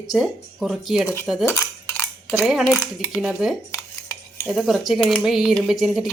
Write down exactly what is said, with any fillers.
വെച്ച് കുറുക്കിയെടുത്തത് ഇത്രയാണ് ഇട്ടിരിക്കുന്നത്. ഇത് കുറച്ച് കഴിയുമ്പോൾ ഈ ഇരുമ്പ് ചീനച്ചട്ടി